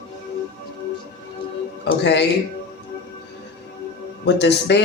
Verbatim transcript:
Okay? With this man.